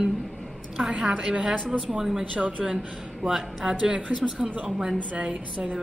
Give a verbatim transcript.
I had a rehearsal this morning. My children were uh, doing a Christmas concert on Wednesday, so they were